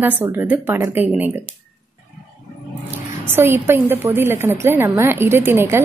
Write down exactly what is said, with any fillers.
தான் சொல்றது படர்க்கை வினைகள். ஸோ இப்போ இந்த பொது இலக்கணத்தில் நம்ம இரு திணைகள்